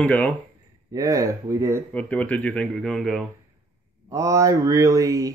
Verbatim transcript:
Go. Yeah, we did. What, what did you think it was gonna go? I really